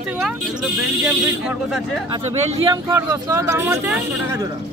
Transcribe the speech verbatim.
Belgium খরগোশ আছে। আচ্ছা, বেলজিয়াম খরগোশ কত দাম আছে? টাকা জোড়া।